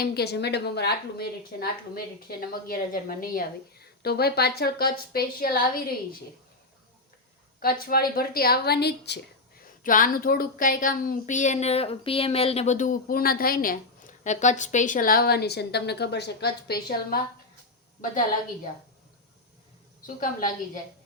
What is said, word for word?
એમ કે છે મેડમ અમારે આટલું મેરિટ છે ને આટલું મેરિટ છે ને અગિયાર હજારમાં નહીં આવે. તો ભાઈ પાછળ કચ્છ સ્પેશિયલ આવી રહી છે, કચ્છવાળી ભરતી આવવાની જ છે. જો આનું થોડુંક કાંઈક આમ પીએન પીએમએલ ને બધું પૂર્ણ થાય ને કચ્છ સ્પેશિયલ આવવાની છે. ને તમને ખબર છે કચ્છ સ્પેશિયલમાં બધા લાગી જાય. શું કામ લાગી જાય?